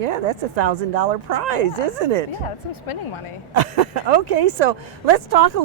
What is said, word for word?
Yeah, that's a thousand dollar prize, yeah. Isn't it? Yeah, that's some spending money. Okay, so let's talk a